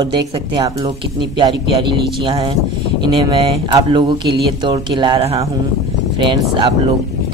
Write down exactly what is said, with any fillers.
और देख सकते हैं आप लोग कितनी प्यारी प्यारी लीचियां हैं। इन्हें मैं आप लोगों के लिए तोड़ के ला रहा हूं फ्रेंड्स। आप लोग